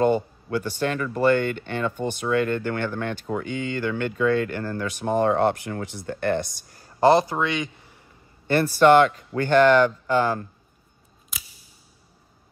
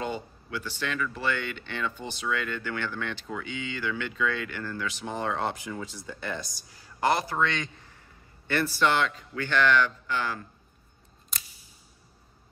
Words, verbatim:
with a standard blade and a full serrated. Then we have the Manticore E, their mid-grade, and then their smaller option, which is the S. All three in stock. We have um,